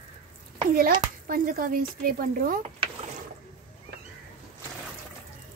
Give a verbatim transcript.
இதில் பஞ்சகாவியம் ஸ்ப்ரே பண்ணுறோம்.